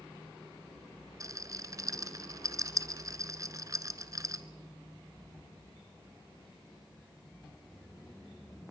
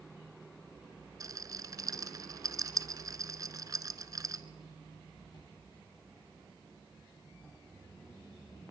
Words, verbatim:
(no speech)